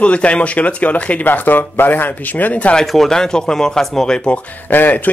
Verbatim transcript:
بزرگترین مشکلاتی که حالا خیلی وقتا برای همه پیش میاد این ترک خوردن تخم مرغ است موقع پخت. تو